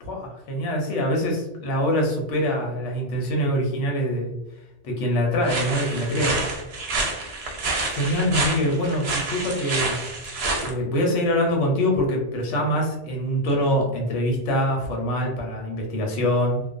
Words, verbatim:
Fua, genial, sí, a veces la obra supera las intenciones originales de, de quien la trae, ¿no? De quien la crea. Genial, Miguel. Bueno, disculpa que eh, voy a seguir hablando contigo porque, pero ya más en un tono entrevista formal para investigación.